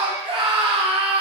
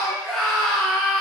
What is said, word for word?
(no speech)